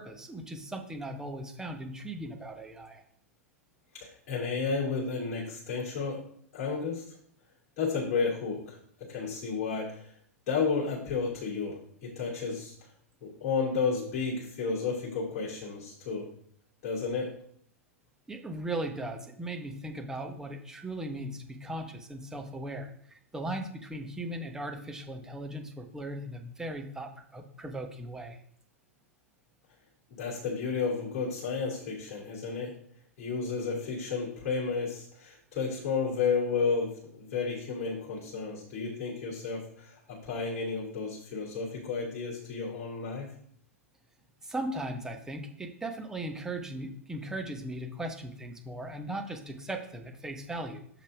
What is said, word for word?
which is something I've always found intriguing about A I. An A I with an extension angst? That's a great hook. I can see why that will appeal to you. It touches on those big philosophical questions too, doesn't it? It really does. It made me think about what it truly means to be conscious and self aware. The lines between human and artificial intelligence were blurred in a very thought provoking way. That's the beauty of good science fiction, isn't it? It uses a fiction premise to explore very well very human concerns. Do you think yourself applying any of those philosophical ideas to your own life? Sometimes I think it definitely encourages me, encourages me to question things more and not just accept them at face value.